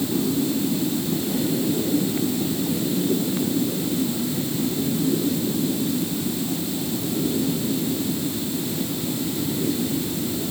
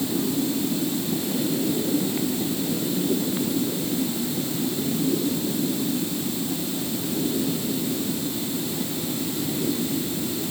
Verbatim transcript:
(no speech)